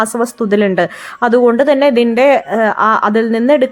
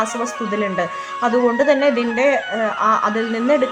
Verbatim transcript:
രാസവസ്തു ഇതിലുണ്ട്. അതുകൊണ്ട് തന്നെ ഇതിൻ്റെ അതിൽ നിന്ന്